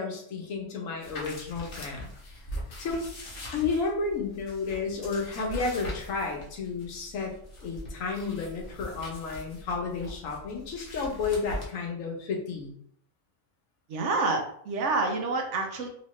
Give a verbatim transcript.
I'm sticking to my original plan. So, have you ever noticed or have you ever tried to set a time limit for online holiday shopping just to avoid that kind of fatigue? Yeah, yeah. You know what? Actually,